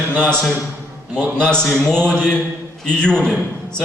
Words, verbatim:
нашим, нашій молоді і юним.